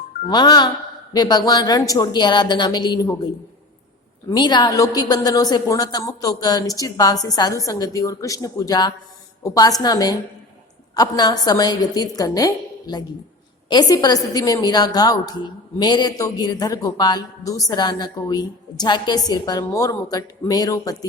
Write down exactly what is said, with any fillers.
वहाँ वे भगवान रणछोड़ की आराधना में लीन हो गई। मीरा लौकिक बंधनों से पूर्णतः मुक्त होकर निश्चित भाव से साधु संगति और कृष्ण पूजा उपासना में अपना समय व्यतीत करने लगी। ऐसी परिस्थिति में मीरा गा उठी, मेरे तो गिरधर गोपाल दूसरा न कोई, झाके सिर पर मोर मुकुट मेरो पति।